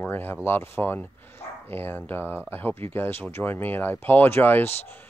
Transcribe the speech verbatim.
We're going to have a lot of fun, and uh, I hope you guys will join me. And I apologize